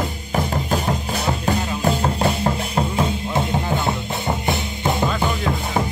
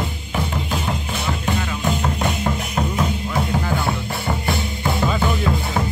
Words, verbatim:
और कितना राउंड होता है? बस हो गया।